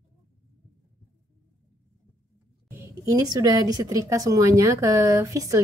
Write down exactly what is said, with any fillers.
Ini sudah disetrika semuanya ke Visli.